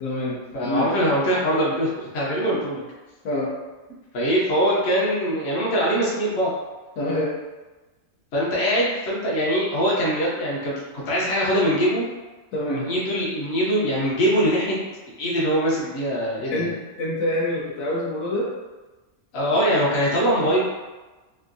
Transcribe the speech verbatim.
تمام فاهم قصدك. عارفين عارفين الحوار ده قبل كده غالبا قلت لك. اه. فايه فهو كان يعني هم كانوا قاعدين ماسكين في بعض. تمام. فانت قاعد فانت يعني هو كان يعني كنت كنت عايز حاجه اخدها من جيبه، من تمام. ايده ل- من ايده يعني من جيبه لناحيه الايد اللي هو ماسك بيها يده انت يعني. انت يعني اللي كنت عاوز الموضوع ده. اه يعني هو كان هيطلع موبايل